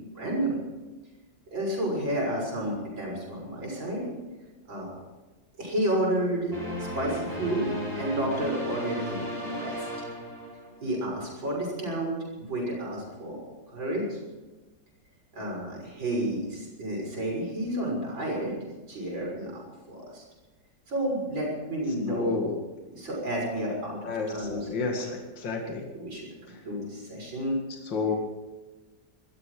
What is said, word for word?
random. Uh, so here are some attempts from my side. Uh, he ordered spicy food and doctor ordered rest. He asked for discount, waiter asked for courage. Uh, he uh, said he's on diet, chair laughed first. So let me know. So, So as we are out of time, as so yes, exactly. we should conclude this session. So